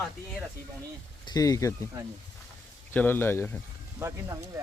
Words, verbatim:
ਆਤੀ ਇਹ ਰੱਸੀ ਪਾਉਣੀ ਹੈ। ਠੀਕ ਹੈ ਜੀ। ਹਾਂਜੀ ਚਲੋ ਲੈ ਜਾਓ ਫਿਰ। ਬਾਕੀ ਨਵੀਂ